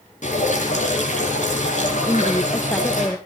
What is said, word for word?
Indeed, a second later